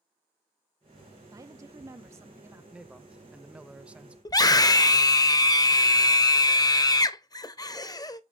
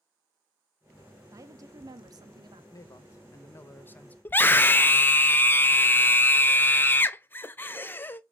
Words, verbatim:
I did remember something about Mabel and the Miller sense.